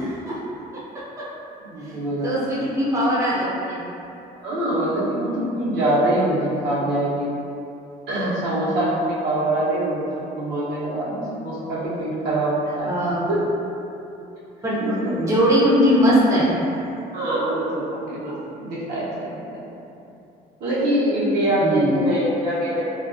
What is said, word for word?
जी, तो मतलब उसमें कितनी पावर आ जाती है। हाँ, मतलब कि वो तो कुछ ज़्यादा ही होती है, आप जैसे कि समोसा में इतनी पावर आ गई, मतलब कि बोलने के बाद बस उसका भी पेट खराब होता है। हाँ, पर जोड़ी उनकी मस्त है। हाँ, वो तो काफ़ी मस्त दिखाया था, मतलब मतलब कि इंडिया की हम्म। हमें क्या कहते हैं